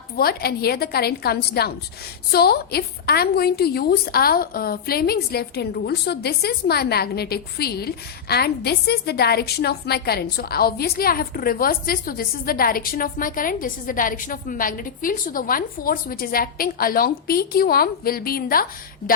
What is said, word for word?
upward and here the current comes down. So if I am going to use a uh, Fleming's left hand rule, so this is my magnetic field and this is the direction of my current. So obviously I have to reverse this. So this is the direction of my current, this is the direction of my magnetic field. So the one force which is acting along P Q arm will be in the